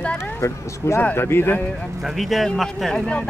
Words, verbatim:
Better? Scusa, yeah, Davide? I, I, Davide Martello.